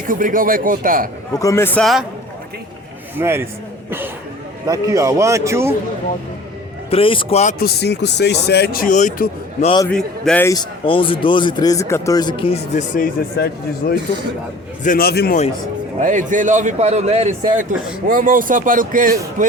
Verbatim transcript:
que o Brigão vai contar. Vou começar. Neres. Daqui, ó. um, dois, três, quatro, cinco, seis, sete, oito, nove, dez, onze, doze, treze, quatorze, quinze, dezesseis, dezessete, dezoito, dezenove mões. Aí, dezenove para o Neres, certo? Uma mão só para o que...